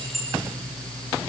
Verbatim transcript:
(no speech)